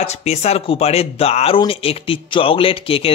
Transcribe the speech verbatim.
আজ প্রেসার কুকারে দারুণ একটি চকলেট কেকের